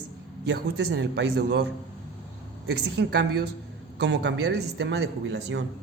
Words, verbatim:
y ajustes en el país deudor. Exigen cambios como cambiar el sistema de jubilación,